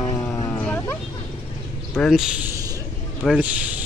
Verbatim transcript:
French French